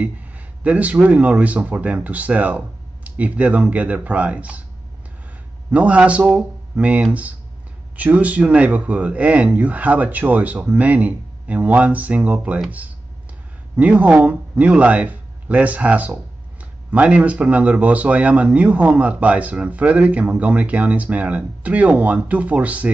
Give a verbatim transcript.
there is really no reason for them to sell if they don't get their price. No hassle means choose your neighborhood and you have a choice of many in one single place. New home, new life, less hassle. My name is Fernando Herboso. I am a new home advisor in Frederick and Montgomery counties, Maryland. three oh one, two four six